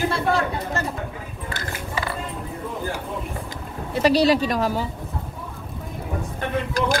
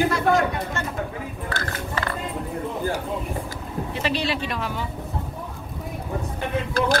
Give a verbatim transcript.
Itagi lang kinuha mo?